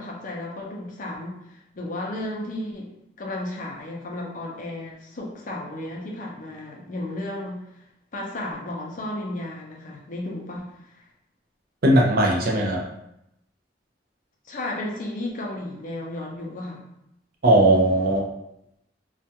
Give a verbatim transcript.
ประทับใจแล้วก็ดูซ้ำหรือว่าเรื่องที่กำลังฉายกำลังออนแอร์ศุกร์เสาร์เนี้ยที่ผ่านมาอย่างเรื่องปราสาทหลอนซ่อนวิญญาณนะคะได้ดูปะเป็นหนังใหม่ใช่ไหมครับใช่เป็นซีรีส์เกาหลีแนวย้อนยุคอะค่ะอ๋อ